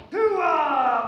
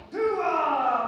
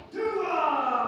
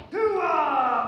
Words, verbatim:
(no speech)